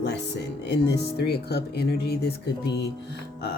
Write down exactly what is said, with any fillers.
lesson. In this Three of Cup energy, this could be uh,